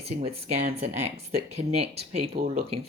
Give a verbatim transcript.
with scans and acts that connect people looking